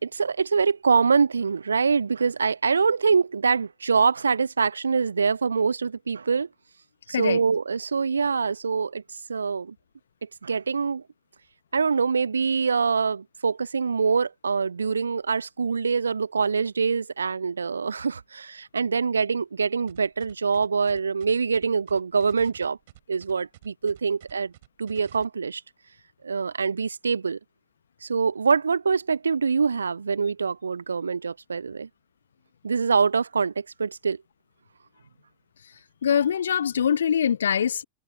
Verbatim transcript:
it's a it's a very common thing, right? Because i i don't think that job satisfaction is there for most of the people. Correct. So so yeah, so it's uh, it's getting, I don't know, maybe uh, focusing more uh, during our school days or the college days, and uh, and then getting getting better job, or maybe getting a go- government job is what people think uh, to be accomplished, uh, and be stable. So what what perspective do you have when we talk about government jobs, by the way? This is out of context, but still. Government jobs don't really entice